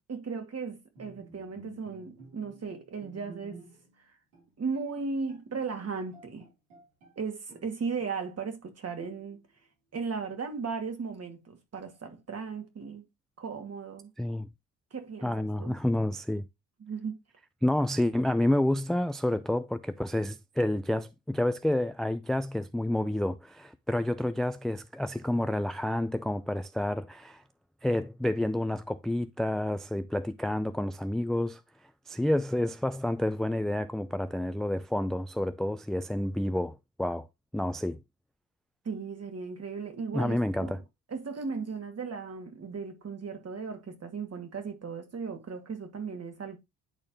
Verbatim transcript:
Y creo que es, efectivamente son, no sé, el jazz es muy relajante. Es, es ideal para escuchar en, en la verdad, en varios momentos, para estar tranqui, cómodo. Sí. ¿Qué Ah, piensas no, tú? no, sí. No, sí, a mí me gusta sobre todo porque pues es el jazz, ya ves que hay jazz que es muy movido, pero hay otro jazz que es así como relajante, como para estar eh, bebiendo unas copitas y platicando con los amigos. Sí, es, es bastante, es buena idea como para tenerlo de fondo, sobre todo si es en vivo. Wow, no, sí, Sí, sería increíble. a Igual mí me esto, encanta. esto que mencionas de la, del concierto de orquestas sinfónicas y todo esto, yo creo que eso también es algo